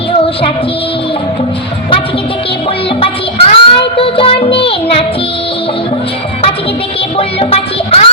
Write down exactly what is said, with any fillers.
সাচি পাচিকে দেখে বলল পাচি আয় দুজনে নাচি পাচিকে দেখে বলল পাচি